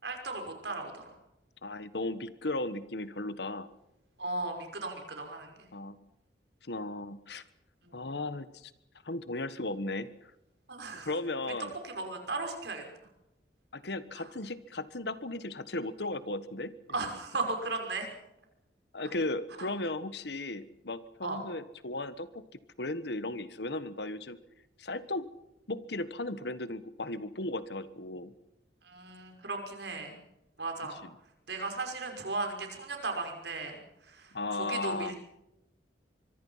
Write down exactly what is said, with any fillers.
딸떡을 못 따라오더라. 아, 이 너무 미끄러운 느낌이 별로다. 어, 미끄덩미끄덩 하는 게. 아, 그렇구나. 음. 아, 진짜 참 동의할 수가 없네. 우리 그러면, 떡볶이 먹으면 따로 시켜야겠다. 아, 그냥 같은 식, 같은 떡볶이집 자체를 못 들어갈 것 같은데? 어, 그렇네. 아, 그, 그러면 혹시 막 평소에 어. 좋아하는 떡볶이 브랜드 이런 게 있어? 왜냐면 나 요즘 쌀떡볶이를 파는 브랜드는 많이 못 본 것 같아가지고. 음, 그렇긴 해. 맞아. 그치? 내가 사실은 좋아하는 게 청년다방인데, 거기도 아, 밀,